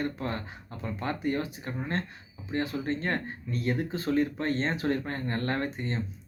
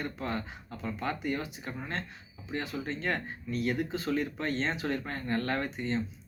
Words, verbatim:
இருப்பா. அப்புறம் பார்த்து யோசிச்சு கட்டணுன்னே, அப்படியா சொல்கிறீங்க? நீ எதுக்கு சொல்லியிருப்ப, ஏன் சொல்லியிருப்ப எனக்கு நல்லாவே தெரியும்.